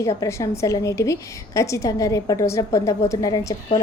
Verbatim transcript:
ఇక ప్రశంసలు అనేటివి ఖచ్చితంగా రేపటి రోజున పొందబోతున్నారని చెప్పుకోవాలి.